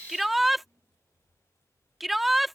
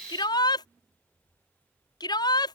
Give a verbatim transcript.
Get off! Get off!